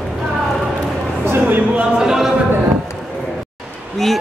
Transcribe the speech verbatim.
We